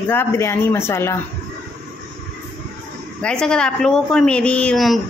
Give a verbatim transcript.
बिरयानी मसाला। Guys अगर आप लोगों को मेरी